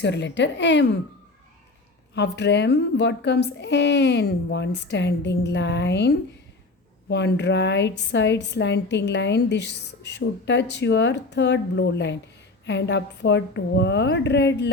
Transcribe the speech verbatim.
your letter M. After M, what comes N? One standing line, one right side slanting line. This should touch your third blue line and upward toward red line.